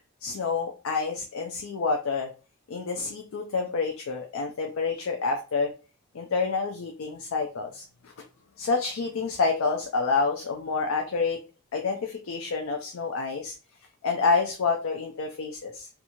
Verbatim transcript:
snow, ice, and seawater in the C two temperature and temperature after internal heating cycles. Such heating cycles allows a more accurate identification of snow ice and ice water interfaces.